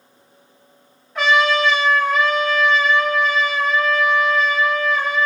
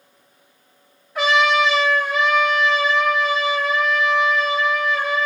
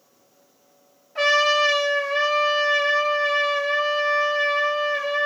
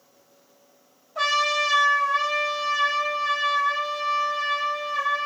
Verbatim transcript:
(no speech)